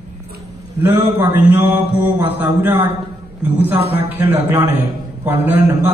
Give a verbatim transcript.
Le Quaganyo Po was a without Musa Killer Glane, one learn